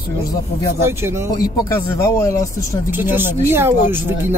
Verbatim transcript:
już zapowiada no, no. i pokazywało elastyczne, wyginiane wyświetlacje. Miało już wyginane.